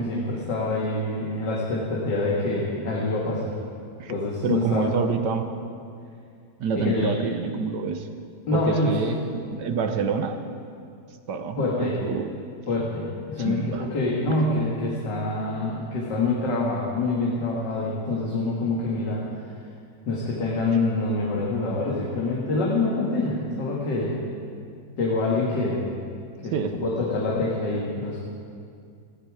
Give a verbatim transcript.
Siempre estaba ahí en la expectativa de que algo iba a pasar. Entonces, pero pues, como es ahorita en la temporada que viene, ¿cómo lo ves? Porque no, pues, es que el Barcelona está fuerte, fuerte. Es un equipo que, no, que, que, está, que está muy trabajado, muy bien trabajado. Entonces uno como que mira, no es que tengan los mejores jugadores, simplemente la misma plantilla, solo que llegó alguien que, que sí, puede tocar la tecla y pues,